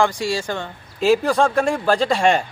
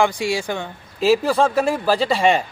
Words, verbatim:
ਵਾਪਸੀ ਇਸ ਏਪੀਓ ਸਾਹਿਬ ਕਹਿੰਦੇ ਵੀ ਬਜਟ ਹੈ